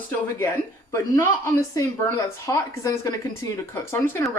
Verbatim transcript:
stove again, but not on the same burner that's hot, because then it's going to continue to cook. So I'm just going to